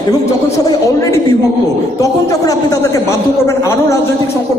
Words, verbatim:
এবং যখন সবাই অলরেডি বিভক্ত, তখন যখন আপনি তাদেরকে বাধ্য করবেন আরো রাজনৈতিক সংকট